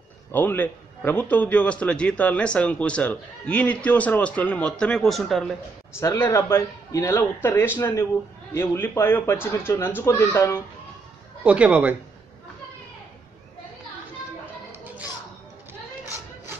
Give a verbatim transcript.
అవునులే, ప్రభుత్వ ఉద్యోగస్తుల జీతాలనే సగం కోసారు, ఈ నిత్యావసర వస్తువుల్ని మొత్తమే కోసుంటారులే. సరేలే అబ్బాయి, ఈ నెల ఉత్త రేషన్ అని నువ్వు ఏ ఉల్లిపాయో పచ్చిమిర్చో నంచుకొని తింటాను. ఓకే బాబాయ్.